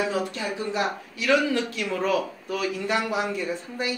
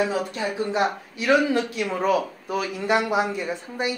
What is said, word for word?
어떻게 할 건가 이런 느낌으로 또 인간관계가 상당히